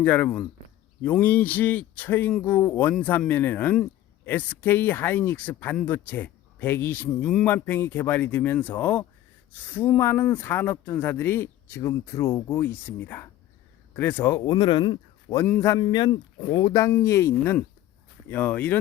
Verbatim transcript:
여러분, 용인시 처인구 원산면에는 에스케이 하이닉스 반도체 백이십육만 평이 개발이 되면서 수많은 산업전사들이 지금 들어오고 있습니다. 그래서 오늘은 원산면 고당리에 있는 어, 이런